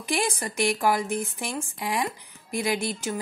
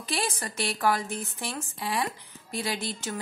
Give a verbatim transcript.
Okay, so take all these things and be ready to make